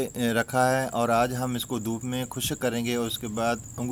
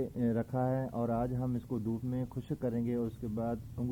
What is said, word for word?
रखा है और आज हम इसको धूप में खुश्क करेंगे और उसके बाद